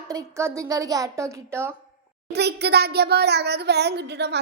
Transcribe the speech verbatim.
trick ഒന്ന് നിങ്ങൾ കേട്ടോ കിട്ടോ ട്രിക്ക് ഇതാക്കിയപ്പോൾ ഞങ്ങൾക്ക് വേഗം കിട്ടിട്ടോ